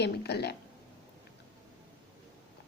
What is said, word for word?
Chemical है।